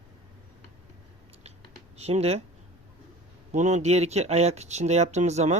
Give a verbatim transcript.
Şimdi bunu diğer iki ayak içinde yaptığımız zaman